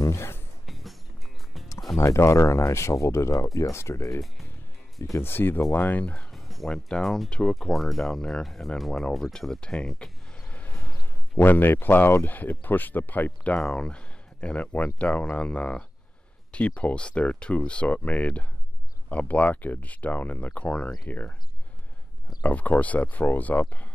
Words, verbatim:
My daughter and I shoveled it out yesterday. You can see the line went down to a corner down there and then went over to the tank. When they plowed, it pushed the pipe down and it went down on the T-post there too, so it made a blockage down in the corner here. Of course that froze up.